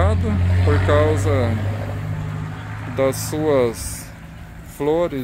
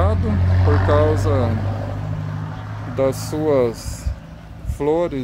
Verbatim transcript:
por causa das suas flores